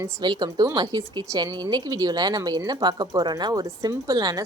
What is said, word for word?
Friends, welcome to Mahee's kitchen. இன்றைக்கி வீடியோவில் நம்ம என்ன பார்க்க போகிறோன்னா, ஒரு சிம்பிளான